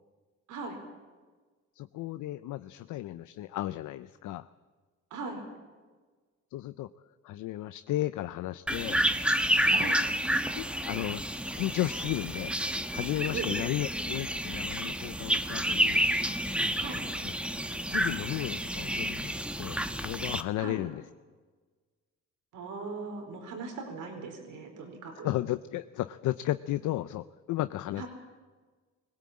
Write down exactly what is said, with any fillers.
はい。そこでまず初対面の人に会うじゃないですか。はい。そうすると、初めましてから話して、あの、緊張しすぎるんで、初めまして、何々ですみたいな自己紹介をした後に、はい。すぐ飲み物に誘って、その場を離はい。れるんです。ああ、もう話したくないんですね、とにかく。そう、どっちかそう、どっちかっていうと、そう、うまく話は